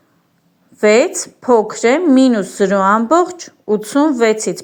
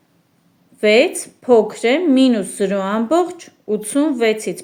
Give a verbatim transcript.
վեց փոքր է մինուս զրո ամբողջ ութսունվեցից